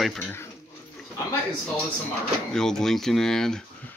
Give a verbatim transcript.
Wiper. I might install this in my room. The old Lincoln ad.